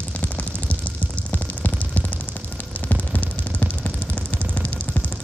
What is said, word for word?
(no speech)